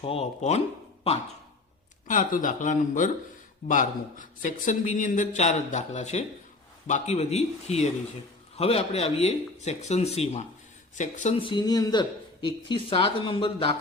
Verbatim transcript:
છ અપોન પાંચ. હા, તો દાખલા નંબર બારમો. સેક્શન બી ની અંદર ચાર જ દાખલા છે, બાકી બધી થિયરી છે. હવે આપણે આવીએ સેક્શન સી માં. સેક્શન સી ની અંદર એકથી સાત નંબર દાખલા